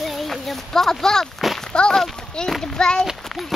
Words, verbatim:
Bob, Bob, Bob, in the bay.